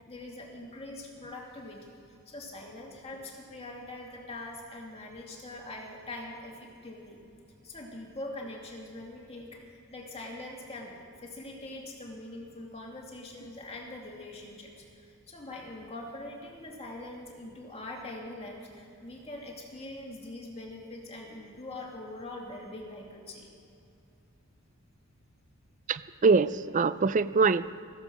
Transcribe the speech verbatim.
there is an increased productivity. So silence helps to prioritize the task and manage the uh, time effectively. So deeper connections when we take like silence can facilitates the meaningful conversations and the relationships. So by incorporating the silence into our daily lives, we can experience these benefits and improve our overall well-being, I could say. Yes, uh, perfect point.